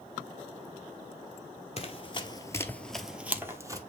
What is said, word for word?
(no speech)